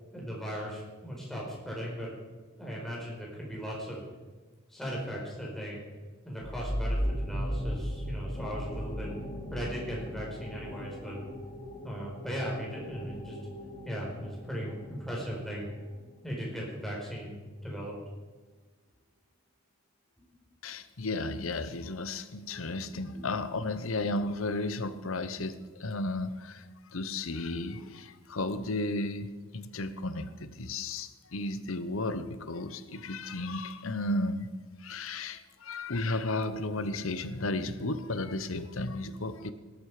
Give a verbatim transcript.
and the virus would stop spreading, but I imagine there could be lots of side effects that they, in the cost-benefit analysis, you know, so I was a little bit, but I did get the vaccine anyways, but, uh, but yeah, I mean, it, it just, yeah, it's pretty impressive they, they did get the vaccine developed. Yeah, yeah, this was interesting. Uh, honestly, I am very surprised uh, to see how the interconnected is is the world. Because if you think um, we have a globalization that is good, but at the same time is co- it